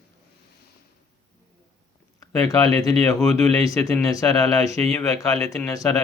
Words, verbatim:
Ve kâletil yehudu leysetin nesar ala şeyin ve kâletin nesar